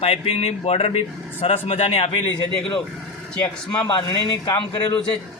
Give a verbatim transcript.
પાઇપિંગની border બી સરસ મજાની આપેલી છે. દેખ લો, ચેક્સમાં બાંધણીની કામ કરેલું છે.